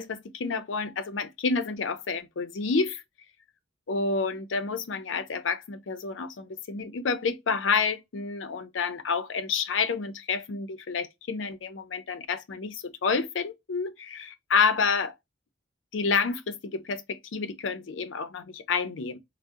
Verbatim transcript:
was die Kinder wollen also, mein Kinder sind ja auch sehr impulsiv und da muss man ja als erwachsene Person auch so 'n bisschen den Überblick behalten und dann auch Entscheidungen treffen, die vielleicht die Kinder in dem Moment dann erst mal nicht so toll finden. Aber die langfristige Perspektive, die können sie eben auch noch nicht einnehmen.